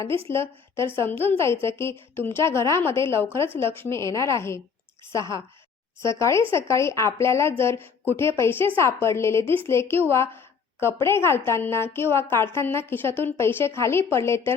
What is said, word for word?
दिसलं तर समजून जायचं की तुमच्या घरामध्ये लवकरच लक्ष्मी येणार आहे. सहा. सकाळी सकाळी आपल्याला जर कुठे पैसे सापडलेले दिसले किंवा कपडे घालताना किंवा काढताना खिशातून पैसे खाली पडले तर